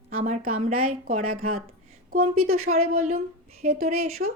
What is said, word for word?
আমার কামরায় করাঘাত। কম্পিত স্বরে বললুম, ভেতরে এসো।